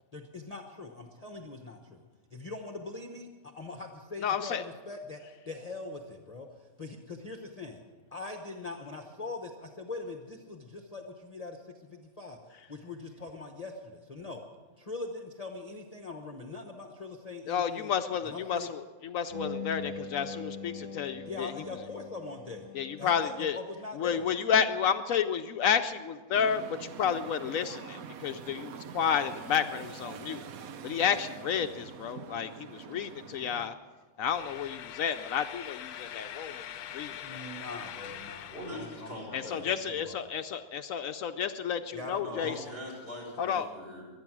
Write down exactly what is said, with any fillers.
It's not true. I'm telling you it's not true. If you don't want to believe me, I'm going to have to say no, I'm saying respect that the hell with it, bro. But because he, here's the thing. I did not, when I saw this, I said, wait a minute, this looks just like what you read out of six and fifty-five, which we were just talking about yesterday. So no, Trilla didn't tell me anything. I don't remember nothing about Trilla saying anything. Oh, you must wasn't, you must, you must wasn't there then, because Jasuna Speaks to tell you. Yeah, yeah I think of course I wasn't there. Yeah, you probably did. Well, when you, act, well, I'm going to tell you, was you actually was there, but you probably wasn't listening because you was quiet in the background, he was on mute. But he actually read this, bro. Like, he was reading it to y'all. And I don't know where you was at, but I do know you was in that room when he was reading it. Nah, bro. And so just to, and so and so and so and so just to let you know, Jason. Hold on.